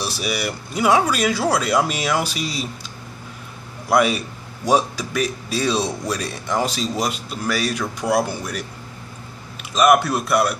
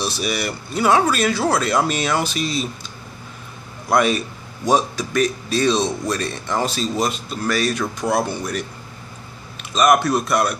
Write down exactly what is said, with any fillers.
And, you know, I really enjoyed it. I mean, I don't see, like, what the big deal with it. I don't see what's the major problem with it. A lot of people kind of